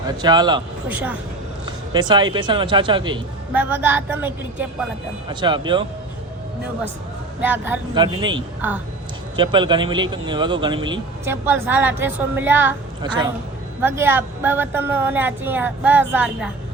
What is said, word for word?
अच्छा आला अच्छा पैसा आई पैसा में छा छा कई मैं वगा त में एकड़ी चप्पल त अच्छा बियो बियो बस मैं घर गाड़ी नहीं हां चप्पल घणी मिली वगो घणी मिली चप्पल साढ़े तीन सौ मिला अच्छा वगे आप बवत में ओने आची दस हज़ार रुपया